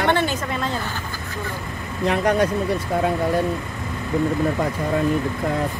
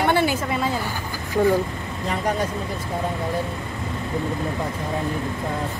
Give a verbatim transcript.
Mana nih, siapa yang nanya nih? Lulu, nyangka nggak sih mungkin sekarang kalian bener-bener pacaran nih, dekat?